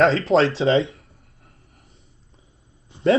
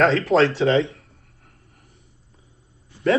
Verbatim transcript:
Yeah, he played today.